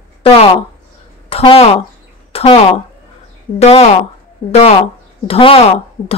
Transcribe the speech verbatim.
त थ थ द द ध ध